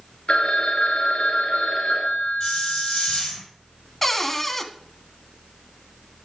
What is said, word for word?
(no speech)